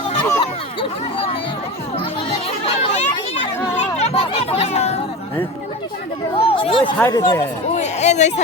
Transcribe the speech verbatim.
ওই সাইডে